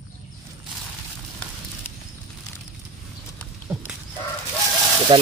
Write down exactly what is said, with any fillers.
Kita